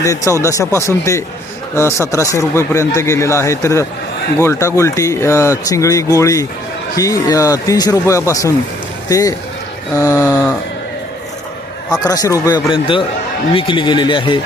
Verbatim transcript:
ते चौदाशेपासून ते सतराशे रुपयेपर्यंत गेलेला आहे. तर गोलटा गोलटी चिंगळी गोळी ही तीनशे रुपयापासून ते अकराशे रुपयापर्यंत विकली गेलेली आहे.